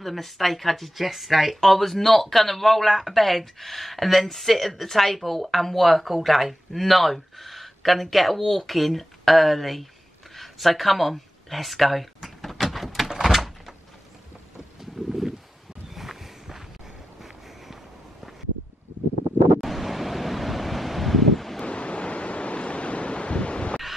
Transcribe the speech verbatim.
The mistake I did yesterday. I was not going to roll out of bed and then sit at the table and work all day. No. Going to get a walk in early. So come on, let's go.